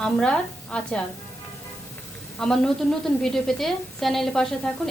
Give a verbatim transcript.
আমড়ার আচার। আমার নতুন নতুন ভিডিও পেতে চ্যানেলের পাশে থাকুন।